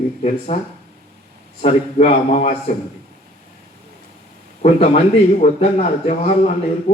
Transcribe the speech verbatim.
మీకు తెలుసా? సరిగ్గా అమావాస్య ఉంది. కొంతమంది వద్దన్నారు. జవహర్లాల్ నెహ్రూ